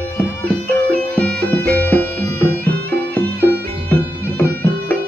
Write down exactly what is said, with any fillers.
(no speech)